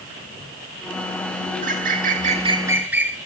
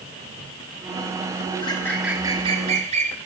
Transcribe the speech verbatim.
(no speech)